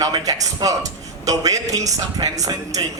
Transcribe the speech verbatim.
economic expert, the way things are transcending